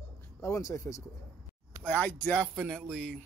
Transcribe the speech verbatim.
I wouldn't say physically. Like, I definitely